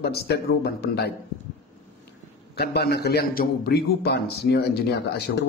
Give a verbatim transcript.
But state ru ban pendai. Kat ban na kaliang jong ubrigu pan senior engineer ka asyur